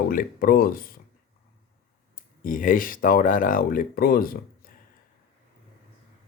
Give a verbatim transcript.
o leproso e restaurará o leproso,